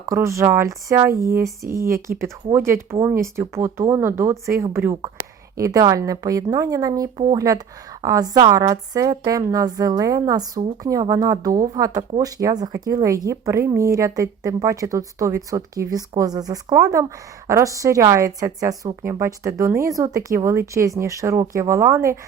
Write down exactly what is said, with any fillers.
кружальця є, і які підходять повністю по тону до цих брюк. Ідеальне поєднання, на мій погляд. А Zara – це темна-зелена сукня, вона довга, також я захотіла її приміряти. Тим паче тут сто відсотків віскоза за складом. Розширяється ця сукня, бачите, донизу, такі величезні широкі волани.